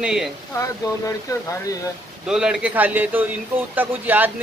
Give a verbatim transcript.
नहीं है? हाँ, दो लड़के खाली है। दो लड़के खाली है तो इनको उतना कुछ याद नहीं